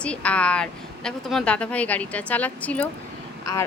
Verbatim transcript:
আর দেখো তোমার দাদাভাই গাড়িটা চালাচ্ছিল আর